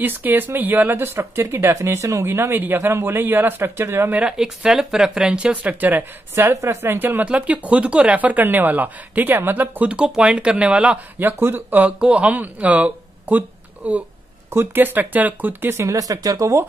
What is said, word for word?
इस केस में ये वाला जो स्ट्रक्चर की डेफिनेशन होगी ना मेरी, या फिर हम बोले ये वाला स्ट्रक्चर जो है मेरा एक सेल्फ रेफरेंशियल स्ट्रक्चर है। सेल्फ रेफरेंशियल मतलब कि खुद को रेफर करने वाला, ठीक है, मतलब खुद को पॉइंट करने वाला, या खुद आ, को हम आ, खुद आ, खुद के स्ट्रक्चर खुद के सिमिलर स्ट्रक्चर को वो